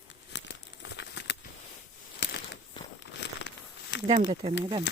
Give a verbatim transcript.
Йдемо, дитина, йдемо.